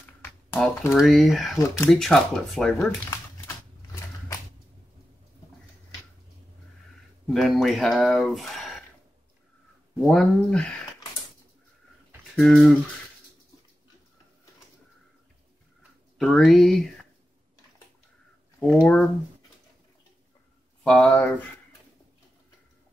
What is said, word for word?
All three look to be chocolate flavored. Then we have one, two, three, four, five,